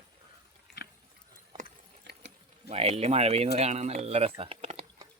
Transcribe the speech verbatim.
വയലിൽ മഴ പെയ്യുന്നത് കാണാൻ നല്ല രസമാണ്.